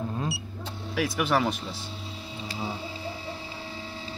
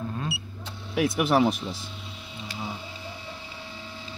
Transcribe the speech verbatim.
Aha. Ejdź, sprawdzam ośles. Aha.